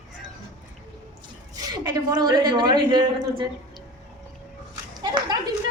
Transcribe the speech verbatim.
এটা বড় বড় দেখো